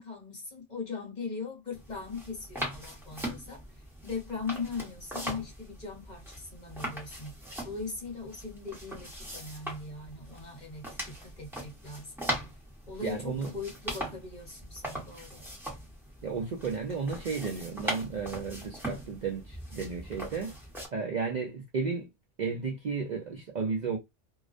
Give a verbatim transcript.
kalmışsın. Ocağım geliyor, gırtlağını kesiyor Allah muhafaza. Depremden ölmüyorsun ama işte bir cam parçasından ölüyorsun. Dolayısıyla o senin dediğin de çok önemli yani. Ona evet dikkat etmek lazım. Olaya yani çok onu, boyutlu bakabiliyorsunuz. Doğru. Ya o çok önemli. Ona şey deniyor. Non-destructive damage deniyor şeyde. E, yani evin evdeki işte avize